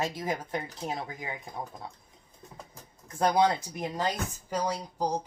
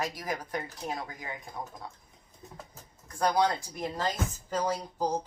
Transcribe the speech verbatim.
I do have a third can over here I can open up. Because I want it to be a nice, filling, full